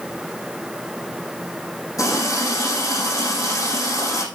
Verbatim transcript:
(no speech)